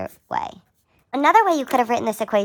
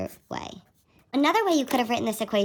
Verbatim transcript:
way. Another way you could have written this equation